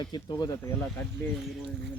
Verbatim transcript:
ಕಿತ್ತು ಹೋಗೋದತ್ತೆ ಎಲ್ಲ ಕಡ್ಲಿ ಈರುಳ್ಳಿ